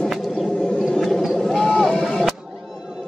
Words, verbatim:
(no speech)